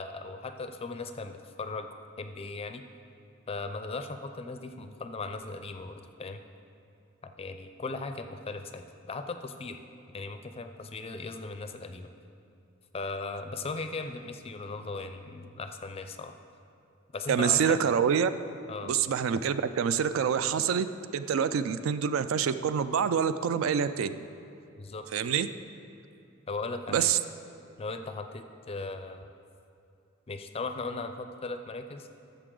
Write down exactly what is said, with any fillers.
وحتى أسلوب الناس كانت بتتفرج تحب إيه يعني. فما تقدرش نحط الناس دي في مقارنة مع الناس القديمة برضه، فاهم؟ يعني كل حاجة كانت مختلفة ساعتها، ده حتى التصوير يعني ممكن فاهم التصوير يظلم الناس القديمة. ف بس هو كده كده ميسي ورونالدو يعني من أحسن الناس طبعا. بس أنت بقى كمسيره شايف. كرويه. بص بقى، اه. احنا بنتكلم بقى كمسيره كرويه حصلت. انت دلوقتي الاثنين دول ما ينفعش يتقارنوا ببعض ولا تقارنوا باي لاعب تاني. بالظبط. فاهمني؟ طب أقول لك على حاجة، بس لو أنت حطيت آه، ماشي طبعا احنا قلنا هنحط ثلاث مراكز.